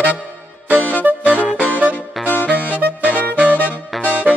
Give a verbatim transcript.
(no speech)